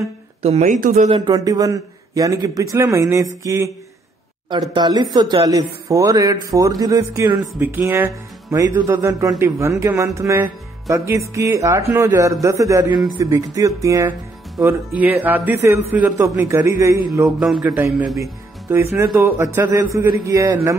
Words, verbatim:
तो मई दो हज़ार इक्कीस यानी कि पिछले महीने इसकी अड़तालीस सौ चालीस फोर एट फोर जीरो इसकी यूनिट्स बिकी हैं मई दो हज़ार इक्कीस के मंथ में। बाकी इसकी आठ नौ हजार दस हजार यूनिट्स बिकती होती हैं और ये आधी सेल्स फिगर तो अपनी करी गई लॉकडाउन के टाइम में भी, तो इसने तो अच्छा सेल्स फिगर किया है।